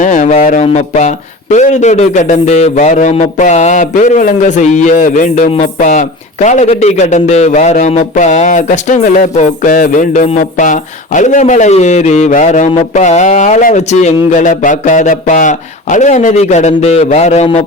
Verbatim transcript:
வாரோம் அப்பா, பேருதோடு கடந்து வாரோம் அப்பா, பேர் வழங்க செய்ய வேண்டும் அப்பா, காலகட்டி கடந்து வாரோம் அப்பா, கஷ்டங்களை போக்க வேண்டும் அப்பா, அழுத மலை ஏறி வாரோம் அப்பா, ஆள வச்சு எங்களை பார்க்காதப்பா, அழுத நதி கடந்து வாரோம் அப்பா.